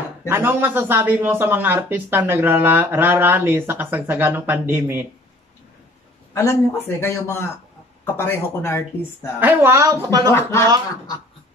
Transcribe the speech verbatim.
Anong masasabi mo sa mga artista nagrarally sa kasagsagan ng pandemic? Alam niyo kasi, kayo mga kapareho ko na artista. Ay wow! Kapalok mo!